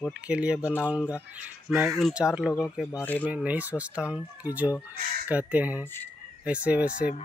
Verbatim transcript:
Vote के लिए बनाऊंगा। मैं उन चार लोगों के बारे में नहीं सोचता हूं कि जो कहते हैं ऐसे वैसे